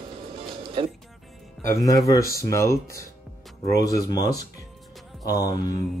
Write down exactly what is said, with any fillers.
And I've never smelled Rose's musk, um,